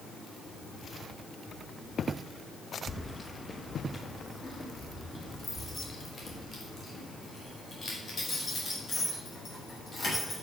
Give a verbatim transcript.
(no speech)